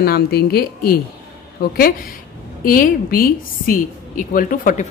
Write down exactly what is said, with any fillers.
नाम देंगे ए। Okay, A B C equal to forty